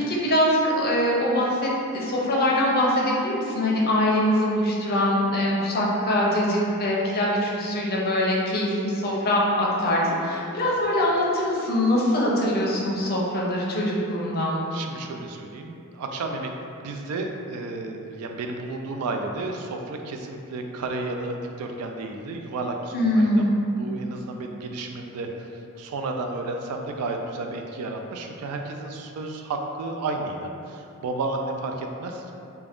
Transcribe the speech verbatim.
Peki, biraz, eee, o bahset sofralardan bahsedebilir misin? Hani, ailenizi buluşturan, eee, musakka, cacık ve pilav üçlüsüyle, böyle, keyifli bir sofra aktardın. Biraz, böyle, anlatır mısın? Nasıl hatırlıyorsun bu sofraları çocukluğundan? Şimdi şöyle söyleyeyim, akşam yemek bizde, eee, ya, benim bulunduğum ailede sofra kesinlikle kare ya da dikdörtgen değildi, yuvarlak bir Hı sofraydı. hı. Bu en azından benim gelişimimde sonradan öğrensem de gayet güzel bir etki yaratmış. Çünkü herkesin söz hakkı aynıydı. Baba, anne fark etmez.